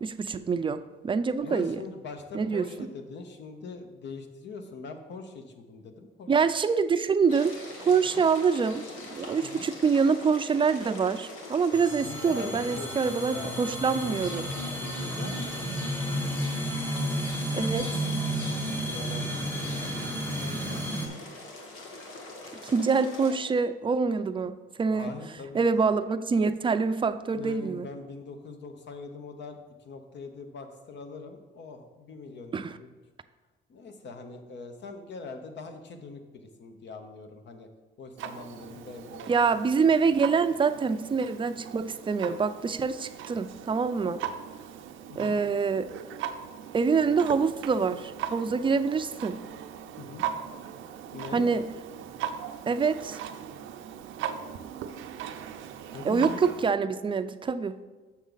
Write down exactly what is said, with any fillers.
üç buçuk milyon. Bence bu da Ama iyi. şimdi başta Ne Porsche diyorsun? dedin, şimdi değiştiriyorsun. Ben Porsche için bunu dedim. Ya Porsche. şimdi düşündüm. Porsche alırım. Ya üç buçuk milyona Porsche'ler de var. Ama biraz eski oluyor. Ben eski arabalar çok hoşlanmıyorum. Evet. İkinci el Porsche olmadı mı? Seni Hayır tabii eve ki. bağlamak için yeterli bir faktör değil Yok yok, mi? ben bin dokuz yüz doksan yedi model iki nokta yedi Boxster alırım. O bir milyon iki üç. Neyse hani e, sen genelde daha içe dönük birisin diye anlıyorum. Hani boş zamanlarında evde Ya bizim eve gelen zaten bizim evden çıkmak istemiyor. Bak dışarı çıktın, tamam mı? Ee, Evin önünde havuz da var. Havuza girebilirsin. Hani neden? evet. E, o Neden yok yok yani bizim evde tabii.